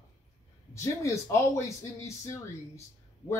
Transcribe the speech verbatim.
Jimmy is always in these series where